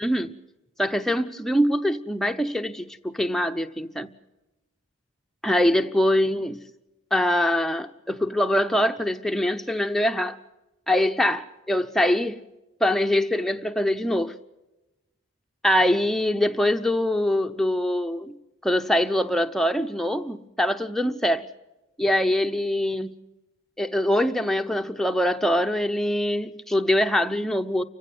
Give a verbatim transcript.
Uhum. Só que essa é um subiu um puta um baita cheiro de, tipo, queimado e afim, sabe. Aí depois, ah, eu fui para o laboratório fazer experimento, o experimento deu errado. Aí tá, eu saí, planejei o experimento pra fazer de novo. Aí depois do, do... Quando eu saí do laboratório de novo, tava tudo dando certo. E aí ele... Hoje de manhã, quando eu fui pro laboratório, ele, tipo, deu errado de novo o outro.